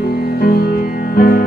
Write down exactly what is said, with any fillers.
(no speech)